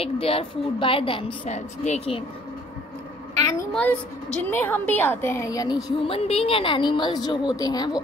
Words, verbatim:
Take their food by themselves. देखिए animals जिनमें हम भी आते हैं, यानी ह्यूमन बीइंग एंड एनिमल्स जो होते हैं वो